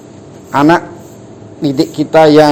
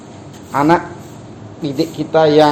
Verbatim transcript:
anak didik kita yang